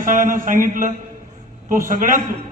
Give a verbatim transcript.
सांगितलं तो सगळ्यात